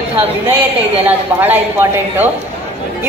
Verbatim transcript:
ವಿಧೇಯತೆ ಇದೆಯಲ್ಲ ಅದು ಬಹಳ ಇಂಪಾರ್ಟೆಂಟು.